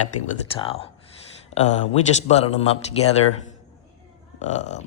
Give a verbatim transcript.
wrapping with a towel. Uh, we just buttoned them up together. Uh,